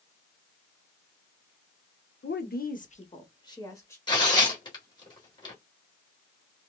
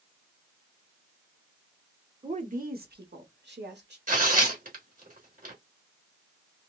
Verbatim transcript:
Who are these people? She asked.